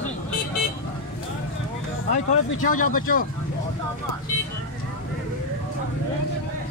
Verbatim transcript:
आज थोड़े पीछे हो जाओ बच्चों।